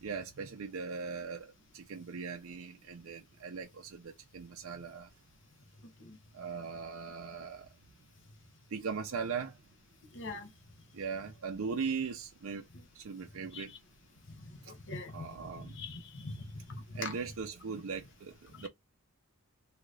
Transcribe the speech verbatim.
Yeah, especially the chicken biryani, and then I like also the chicken masala, Okay. uh, tikka masala. Yeah. Yeah, tandoori is my actually my favorite. Okay. Um, and there's those food like the, the